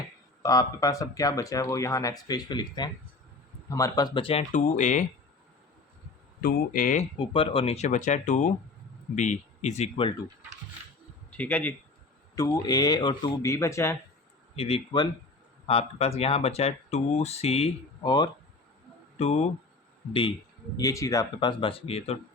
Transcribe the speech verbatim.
तो आपके पास अब क्या बचा है वो यहाँ नेक्स्ट पेज पे लिखते हैं। हमारे पास बचे हैं टू ए टू ए ऊपर और नीचे बचा है to be is equal to, ठीक है जी। टू ए और टू बी बचा है इज़ इक्वल, आपके पास यहाँ बचा है टू सी और टू डी, ये चीज़ आपके पास बच गई है। तो